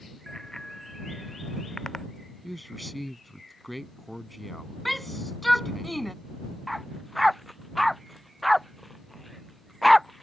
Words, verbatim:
He was received with great cordiality. Mister Peanut!